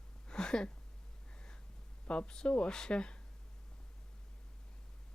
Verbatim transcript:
Popsuło się.